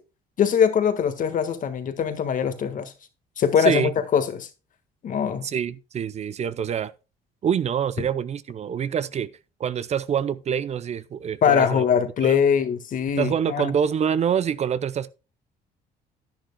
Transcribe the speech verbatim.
Yo estoy de acuerdo que los tres brazos también, yo también tomaría los tres brazos. Se pueden hacer Sí, muchas cosas. No, sí, sí, sí, cierto. O sea, uy, no, sería buenísimo. Ubicas que cuando estás jugando Play, no sé si ju- eh, para juegas en la jugar computadora, Play, estás sí, jugando con claro. dos manos y con la otra estás.